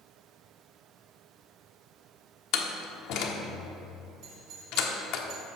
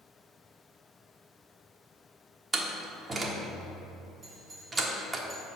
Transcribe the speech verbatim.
(no speech)